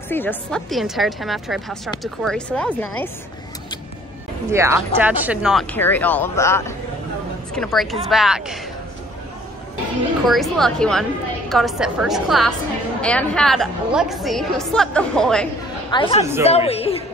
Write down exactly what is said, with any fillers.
See, just slept the entire time after I passed her off to Corey, so that was nice. Yeah, Dad should not carry all of that. It's gonna break his back. Corey's the lucky one. Got to sit first class and had Lexi, who slept the whole way. I this had Zoe. Zoe.